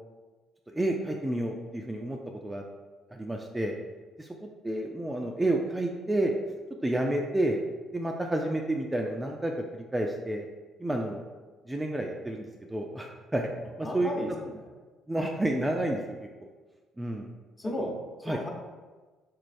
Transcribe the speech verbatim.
ちょっと絵描いてみようっていう風に思ったことがありまして、で、そこってもうあの絵を描いて、ちょっとやめて、で、また始めてみたいのを何回か繰り返して、今のじゅうねんぐらいやってるんですけど、はい。ま、そういった長いですね。長い長いんですよ、結構。うん。そなんかのその、はい。は